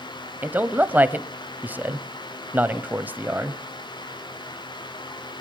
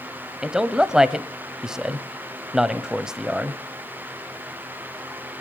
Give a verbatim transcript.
"It don't look like it," he said, nodding towards the yard.